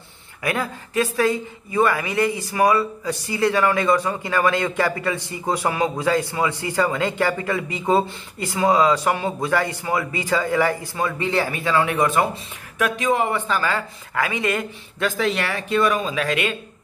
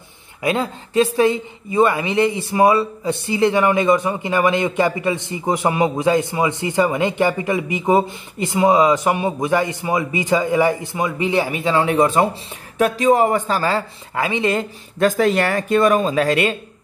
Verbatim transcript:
हैन। त्यस्तै यो हामीले स्मल सी ले जनाउने गर्छौं किनभने यो क्यापिटल सी को सम्मुख भुजा स्मल सी छ भने क्यापिटल बी को स्मल सम्मुख भुजा स्मल बी छ, यसलाई स्मल बी ले हामी जनाउने गर्छौं। त त्यो अवस्थामा हामीले जस्तै यहाँ के गरौं भन्दाखेरि